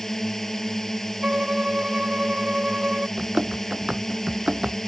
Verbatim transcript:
(no speech)